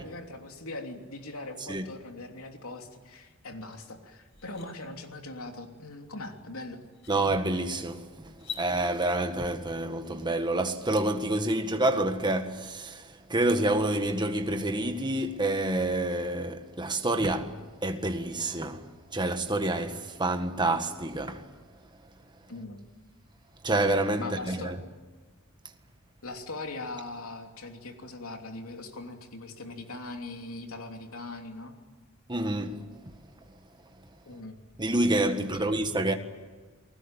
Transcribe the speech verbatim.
praticamente la possibilità di, di girare un po' sì. intorno a determinati posti e basta. Però Mafia non ci ho mai giocato. Mm, com'è? È bello? No, è bellissimo. È veramente, veramente molto bello. La, te lo ti consiglio di giocarlo perché credo sia uno dei miei giochi preferiti. E la storia è bellissima. Cioè, la storia è fantastica. Mm. Cioè, veramente... Ma la, sto- la storia, cioè di che cosa parla? Di, que- scommetto di questi americani, italo-americani, no? Mhm. Mm. Di lui che è il protagonista che